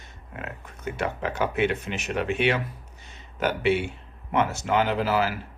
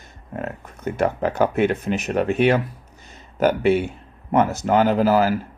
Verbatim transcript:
I'm going to quickly duck back up here to finish it over here. That'd be minus nine over nine